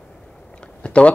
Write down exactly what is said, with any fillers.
التوكل